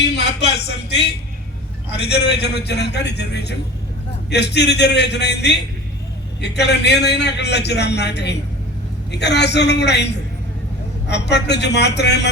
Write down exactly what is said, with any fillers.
అబ్బాస్ సమితి ఆ రిజర్వేషన్ వచ్చినాక రిజర్వేషన్ ఎస్టీ రిజర్వేషన్ అయింది. ఇక్కడ నేనైనా అక్కడ లచ్చిరామ్ నాయక్ అయింది, ఇంకా రాష్ట్రంలో కూడా అయింది. అప్పటి నుంచి మాత్రమే